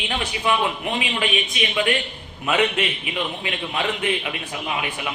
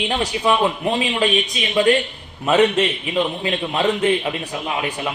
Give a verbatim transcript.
முஃமினுடைய எச்சி என்பது மருந்து, இன்னொரு முஃமினுக்கு மருந்து அப்படின்னு ஸல்லல்லாஹு அலைஹி வஸல்லம்